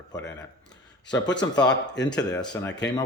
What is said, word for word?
put in it. So I put some thought into this, and I came up